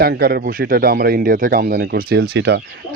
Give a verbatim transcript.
ট্যাঙ্কারের ভুসিটা এটা আমরা ইন্ডিয়া থেকে আমদানি করছি এলসিটা